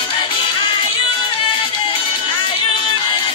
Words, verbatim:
(no speech)